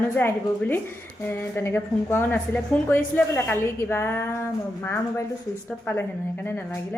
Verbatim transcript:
যে আহিব বুলি তেনেকৈ ফোন কৰাও নাছিলে ফোন কৰিছিলে বোলে কালি কিবা মা মোবাইলটো ছুইচ অফ পালে হেনো সেইকাৰণে নালাগিলে